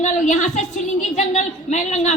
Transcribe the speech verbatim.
यहाँ से सिलिंगी जंगल मैं लंगा